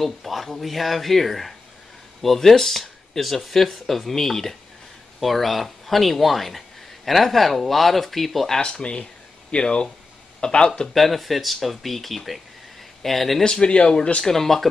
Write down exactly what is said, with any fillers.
Little bottle we have here. Well, this is a fifth of mead, or uh, honey wine. And I've had a lot of people ask me, you know, about the benefits of beekeeping. And in this video, we're just going to muck about